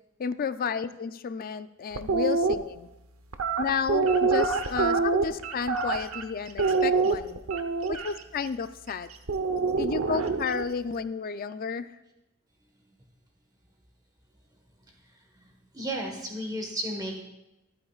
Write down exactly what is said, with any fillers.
improvised instrument, and real singing. Now, just uh, some just stand quietly and expect money, which is kind of sad. Did you go caroling when you were younger? Yes, we used to make